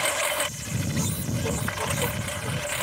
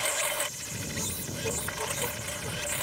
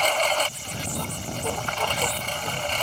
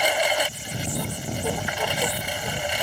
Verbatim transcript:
(no speech)